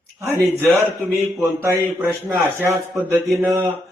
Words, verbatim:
आणि जर तुम्ही कोणताही प्रश्न अशाच पद्धतीनं